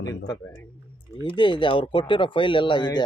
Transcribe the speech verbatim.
ಇರ್ತದೆ. ಇದೆ ಇದೆ ಅವ್ರು ಕೊಟ್ಟಿರೋ ಫೈಲ್ ಎಲ್ಲ ಇದೆ.